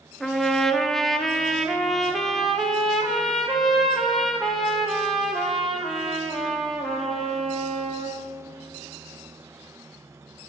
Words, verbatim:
(no speech)